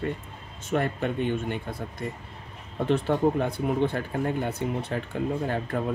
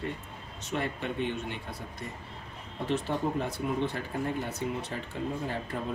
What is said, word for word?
पे स्वाइप करके यूज़ नहीं कर सकते। और दोस्तों आपको क्लासिक मोड को सेट करना है, क्लासिक मोड सेट कर लो। अगर ऐप ट्रैवल